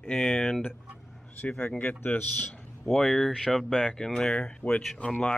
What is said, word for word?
and see if I can get this wire shoved back in there, which unlocks